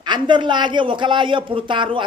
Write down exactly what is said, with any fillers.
అందరిలాగే ఒకలాగే పుడతారు.